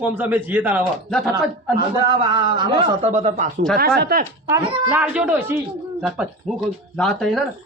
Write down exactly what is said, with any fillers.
કોમ સામે જીએ તાર આવો લે સરપંચ અંદર આવા સતર બતર પાછું સરપંચ લાલજો ડોશી સરપંચ હું કહું રાત થઈ ને